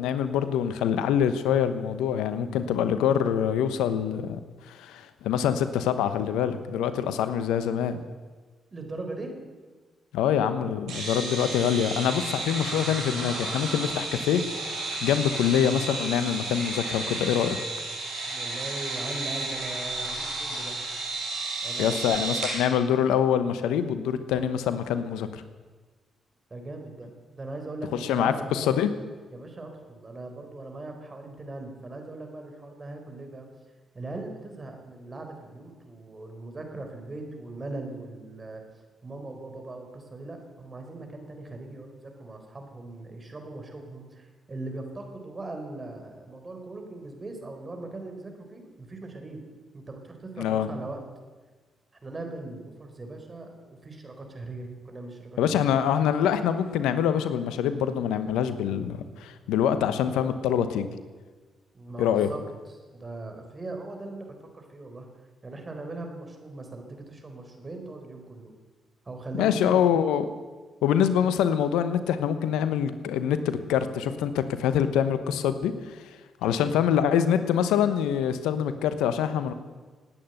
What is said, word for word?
نعمل برضو نخلي نعلل شوية الموضوع، يعني ممكن تبقى الإيجار يوصل لمثلا ستة سبعة. خلي بالك دلوقتي الأسعار مش زي زمان. للدرجه دي؟ اه يا عم الإيجارات دلوقتي غالية. أنا بص في مشروع تاني في دماغي، احنا ممكن نفتح كافيه جنب كلية مثلا ونعمل مكان مذاكرة وكده، ايه رأيك؟ والله يا عم عارف انا يا اسطى؟ يعني مثلا نعمل دور الأول مشاريب والدور التاني مثلا مكان مذاكرة. ده جامد ده ده انا عايز اقول لك تخش معايا في القصة دي؟ يا باشا ادخل. انا برضو انا معايا حوالي مئتين ألف، فانا عايز اقول لك بقى إن الحوار ده هياكل ليه بقى. العيال بتزهق من القعده في البيوت والمذاكره في البيت والملل وماما وبابا بقى والقصه دي. لا هم عايزين مكان تاني خارجي يقعدوا يذاكروا مع اصحابهم، يشربوا مشروبهم. اللي بيفتقدوا بقى ال- موضوع الكوركينج سبيس او اللي هو المكان اللي بيذاكروا فيه مفيش مشاريع، انت بتروح تدفع فلوس على اه وقت. احنا نعمل اوفرز يا باشا، وفي اشتراكات شهريه، ممكن نعمل اشتراكات يا باشا، شهريه. احنا احنا لا احنا ممكن نعمله يا باشا بالمشاريب برضه، ما نعملهاش بال... بالوقت عشان فاهم الطلبة تيجي. ما ايه رأيك؟ بالظبط، ده هي هو ده اللي بنفكر فيه والله. يعني احنا هنعملها بمشروب مثلا، تيجي تشرب مشروبين تقعد اليوم كله، او خليها ماشي. او مشروب. وبالنسبة مثلا لموضوع النت، احنا ممكن نعمل ك- النت بالكارت. شفت انت الكافيهات اللي بتعمل القصة دي؟ علشان فاهم اللي عايز نت مثلا يستخدم الكارت، عشان احنا من...